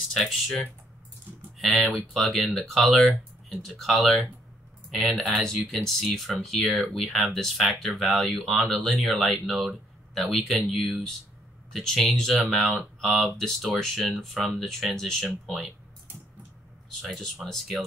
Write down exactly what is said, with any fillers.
texture, and we plug in the color into color. And as you can see from here, we have this factor value on the linear light node that we can use to change the amount of distortion from the transition point. So I just want to scale